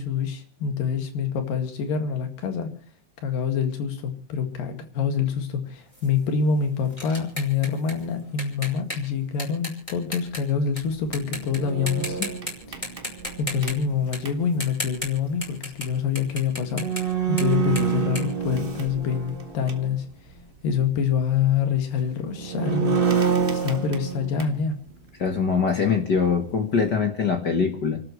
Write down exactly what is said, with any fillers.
Sushi. Entonces mis papás llegaron a la casa cagados del susto, pero cagados del susto. Mi primo, mi papá, mi hermana y mi mamá llegaron todos cagados del susto porque todos la habían visto. Entonces mi mamá llegó y me metió el miedo a mí porque es que yo no sabía qué había pasado. Entonces empezó a cerrar puertas, ventanas. Eso empezó a rezar el rosario. Estaba pero estallada, nea. O sea, su mamá se metió completamente en la película.